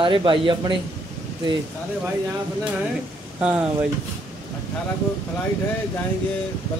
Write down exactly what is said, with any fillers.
सारे भाई अपने से सारे भाई यहाँ बना है। हाँ भाई अठारह को फ्लाइट है, जाएंगे।